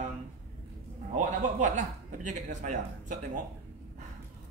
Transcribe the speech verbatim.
Awak nak buat, buat lah. Tapi jaga dengan semayang. Ustaz tengok.